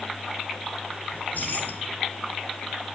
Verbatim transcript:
(no speech)